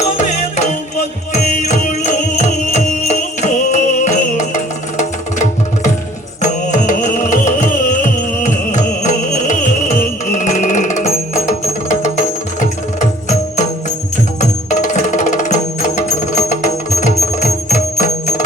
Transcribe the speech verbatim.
(no speech)